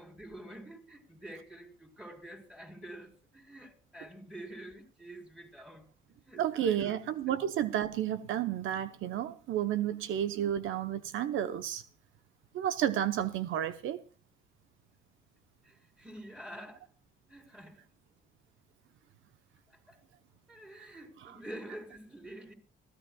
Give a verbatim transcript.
of the woman, they actually took out their sandals and they really chased me down. So I Okay, don't and what is it that you have done that, you know, women would chase you down with sandals? You must have done something horrific. yeah. So there was this lady.